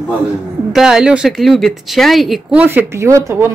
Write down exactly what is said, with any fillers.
Да, Лешек любит чай и кофе, пьет. Он